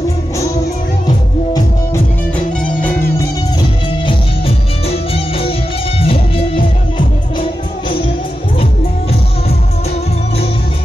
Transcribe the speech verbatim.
(no speech)